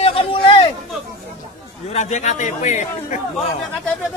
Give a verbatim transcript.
Kamu le. Ora dia K T P. Ora dia K T P.